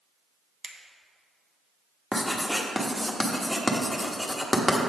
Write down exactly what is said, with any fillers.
(no speech)